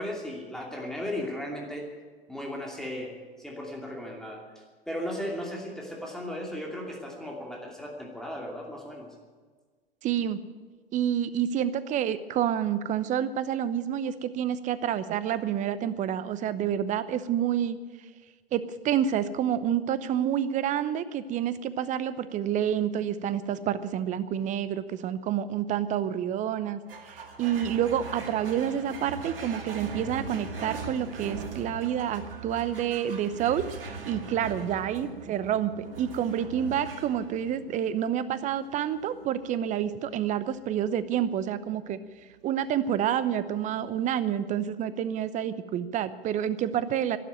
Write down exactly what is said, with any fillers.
y la terminé de ver y realmente muy buena serie, cien por ciento recomendada. Pero no sé, no sé si te esté pasando eso, yo creo que estás como por la tercera temporada, ¿verdad? Más o menos. Sí, y, y siento que con, con Sol pasa lo mismo y es que tienes que atravesar la primera temporada, o sea, de verdad es muy extensa, es como un tocho muy grande que tienes que pasarlo porque es lento y están estas partes en blanco y negro que son como un tanto aburridonas y luego atraviesas esa parte y como que se empiezan a conectar con lo que es la vida actual de, de Saul y claro, ya ahí se rompe. Y con Breaking Bad, como tú dices, eh, no me ha pasado tanto porque me la he visto en largos periodos de tiempo, o sea, como que una temporada me ha tomado un año, entonces no he tenido esa dificultad. Pero ¿en qué parte de la